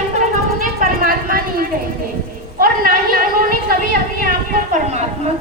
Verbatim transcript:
तो हम उन्हें परमात्मा नहीं कहते और ना ही उन्होंने कभी अपने आप को परमात्मा